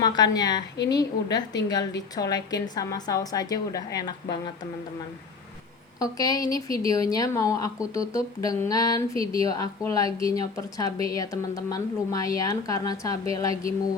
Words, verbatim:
makannya. Ini udah tinggal dicolekin sama saus aja udah enak banget teman-teman. Oke, ini videonya mau aku tutup dengan video aku lagi nyoper cabai ya teman-teman. Lumayan karena cabai lagi murah.